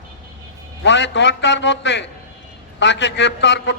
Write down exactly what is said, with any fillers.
কয়েক ঘন্টার মধ্যে তাকে গ্রেপ্তার করতে